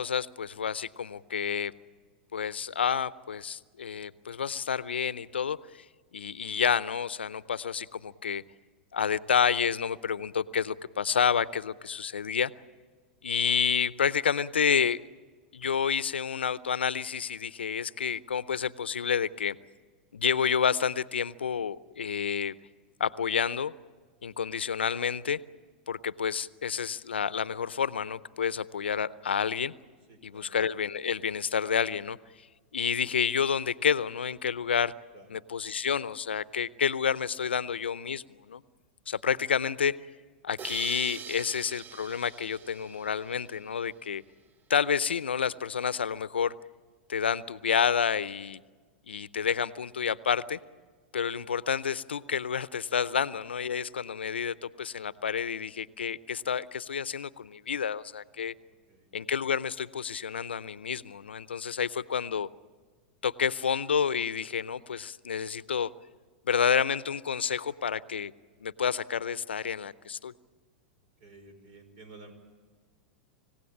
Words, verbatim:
cosas, pues fue así como que, pues, ah, pues, eh, pues vas a estar bien y todo, y, y ya, ¿no? O sea, no pasó así como que a detalles, no me preguntó qué es lo que pasaba, qué es lo que sucedía, y prácticamente yo hice un autoanálisis y dije, es que, ¿cómo puede ser posible de que llevo yo bastante tiempo eh, apoyando incondicionalmente? Porque pues esa es la, la mejor forma, ¿no? Que puedes apoyar a, a alguien y buscar el, bien- el bienestar de alguien, ¿no? Y dije, ¿y yo dónde quedo, no? ¿En qué lugar me posiciono? O sea, ¿qué, qué lugar me estoy dando yo mismo, ¿no? O sea, prácticamente aquí ese es el problema que yo tengo moralmente, ¿no? De que tal vez sí, ¿no? Las personas a lo mejor te dan tu viada y, y te dejan punto y aparte, pero lo importante es tú qué lugar te estás dando, ¿no? Y ahí es cuando me di de topes en la pared y dije, ¿qué, qué, está, qué estoy haciendo con mi vida? O sea, ¿qué, ¿en qué lugar me estoy posicionando a mí mismo, ¿no? Entonces ahí fue cuando toqué fondo y dije, no, pues necesito verdaderamente un consejo para que me pueda sacar de esta área en la que estoy. Ok, ok, entiendo la,